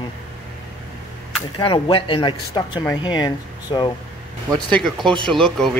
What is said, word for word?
It's kind of wet and like stuck to my hand, so let's take a closer look over